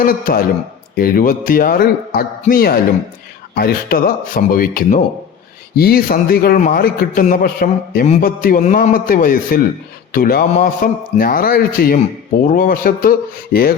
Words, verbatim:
ത്താലും എഴുപത്തിയാറിൽ അഗ്നിയാലും അരിഷ്ടത സംഭവിക്കുന്നു. ഈ സന്ധികൾ മാറിക്കിട്ടുന്ന പക്ഷം എൺപത്തി ഒന്നാമത്തെ വയസ്സിൽ തുലാമാസം ഞായറാഴ്ചയും പൂർവവശത്ത് ഏക